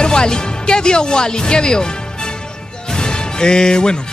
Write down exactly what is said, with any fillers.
Wally, ¿qué vio Wally? ¿Qué vio? Eh, bueno,